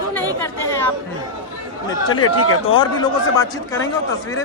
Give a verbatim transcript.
क्यों नहीं करते हैं आप? चलिए ठीक है, तो और भी लोगों से बातचीत करेंगे और तस्वीरें